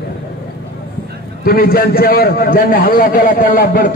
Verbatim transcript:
तुम्ही ज्यांच्यावर ज्यांनी हल्ला केला त्यांना